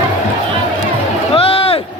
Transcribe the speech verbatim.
Hey!